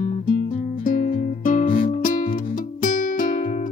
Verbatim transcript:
(no speech)